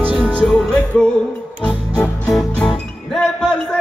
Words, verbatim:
Chincho Rico. Never